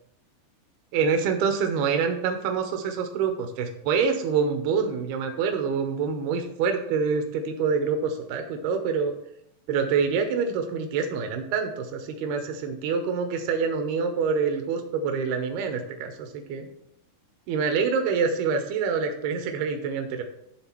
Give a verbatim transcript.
En ese entonces no eran tan famosos esos grupos. Después hubo un boom, yo me acuerdo, hubo un boom muy fuerte de este tipo de grupos otaku y todo, pero, pero te diría que en el dos mil diez no eran tantos, así que me hace sentido como que se hayan unido por el gusto, por el anime en este caso, así que... Y me alegro que haya sido así, dado la experiencia que habéis tenido anterior.